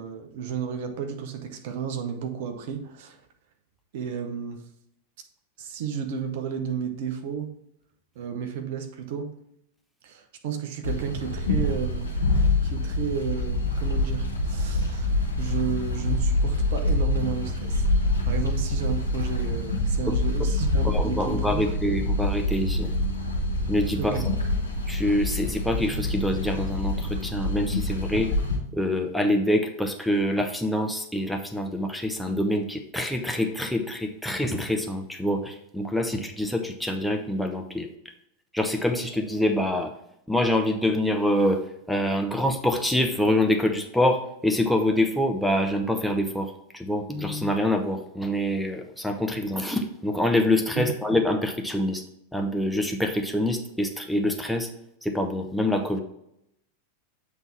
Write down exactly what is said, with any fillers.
je ne regrette pas du tout cette expérience, j'en ai beaucoup appris. Et euh, si je devais parler de mes défauts, euh, mes faiblesses plutôt, je pense que je suis quelqu'un qui est très, euh, qui est très, euh, comment dire, je, je ne supporte pas énormément le stress. Par exemple, si j'ai un projet, euh, si, un- si j'ai un On va, on projet va, qui on est va arrêter, on va arrêter ici. Ne dis pas ça. Tu, c'est, c'est pas quelque chose qui doit se dire dans un entretien, même si c'est vrai, euh, à l'E D E C, parce que la finance et la finance de marché, c'est un domaine qui est très, très, très, très, très stressant, tu vois. Donc là, si tu dis ça, tu te tires direct une balle dans le pied. Genre, c'est comme si je te disais, bah, moi, j'ai envie de devenir euh, un grand sportif, rejoindre l'école du sport, et c'est quoi vos défauts? Bah, j'aime pas faire d'efforts, tu vois. Genre, ça n'a rien à voir. On est, c'est un contre-exemple. Donc, enlève le stress, enlève un perfectionniste. Un peu- je suis perfectionniste et, stre- et le stress, c'est pas bon. Même la colle.